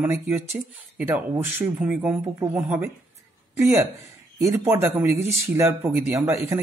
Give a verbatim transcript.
মানে কি হচ্ছে, এটা অবশ্যই ভূমিকম্প প্রবণ হবে। ক্লিয়ার। এরপর দেখো আমি লিখেছি শিলার প্রকৃতি। আমরা এখানে